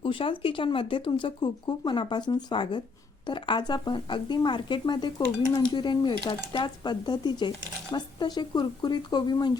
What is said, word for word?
उषाज किचनमध्ये तुमचं खूप खूप मनापासून स्वागत। तर आज आपण अगदी मार्केटमध्ये कोबी मंचुरियन मिळतात त्याच पद्धतीचे मस्त असे कुरकुरीत कोबी मंचुरियन